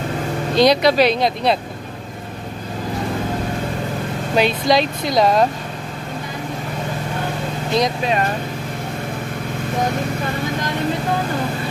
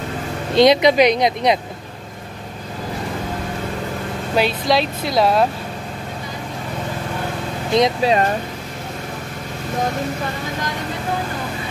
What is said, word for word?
Ingat ka, be. Ingat, ingat. May slide sila. Ingat, be, ah. Lalim, parang ang lalim ito, no?